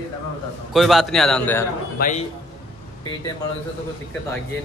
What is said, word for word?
कोई बात नहीं, आ जान दो यार भाई। पेटीएम वालों से तो कोई दिक्कत आ गई है।